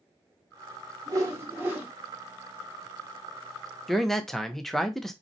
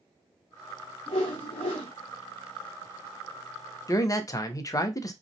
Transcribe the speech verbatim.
During that time he tried to